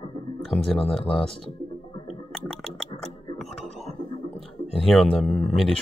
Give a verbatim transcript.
comes in on that last. And here on the MIDI